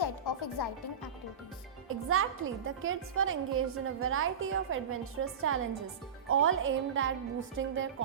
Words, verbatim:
set of exciting activities. Exactly, the kids were engaged in a variety of adventurous challenges, all aimed at boosting their confidence.